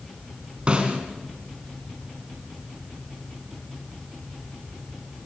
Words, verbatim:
(no speech)